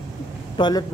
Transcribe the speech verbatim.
toilet